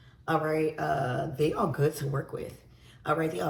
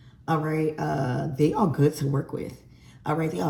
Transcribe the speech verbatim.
All right, uh, they are good to work with. All right, they are